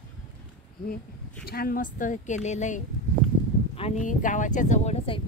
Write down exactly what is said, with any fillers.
हे छान मस्त केलेलं आहे आणि गावाच्या जवळच आहे.